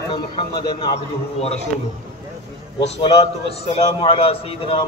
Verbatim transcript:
محمدا عبده ورسوله والصلاة والسلام على سيدنا